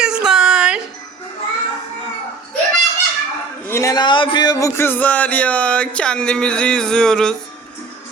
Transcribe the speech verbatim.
Kızlar. Yine ne yapıyor bu kızlar ya? Kendimizi yüzüyoruz.